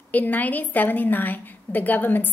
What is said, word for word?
In nineteen seventy-nine, the government